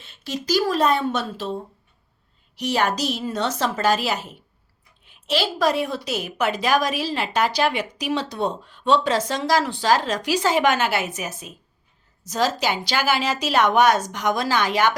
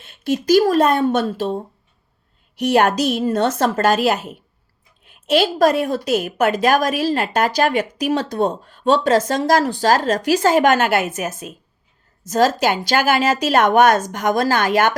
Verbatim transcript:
किती मुलायम बनतो? ही यादी न संपणारी आहे. एक बरे होते पडद्यावरील नटाच्या व्यक्तिमत्व व प्रसंगानुसार रफी साहेबांना गायचे असे. जर त्यांच्या गाण्यातील आवाज, भावना या